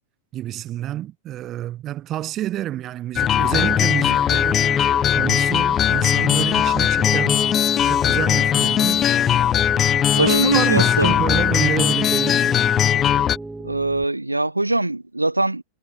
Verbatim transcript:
gibisinden. E, ben tavsiye ederim yani müzik, özellikle müzik konusu insanı böyle içine çeken çok güzel bir filmdir. Başka var mı sizin böyle önerebileceğiniz? Ee, ya hocam zaten